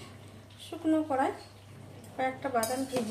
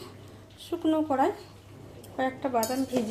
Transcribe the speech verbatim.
শুকনো কড়াই কয়েকটা বাদাম ভেজে